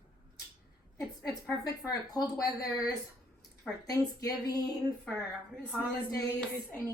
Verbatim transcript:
It's it's perfect for cold weathers, for Thanksgiving, for Christmas, holidays, any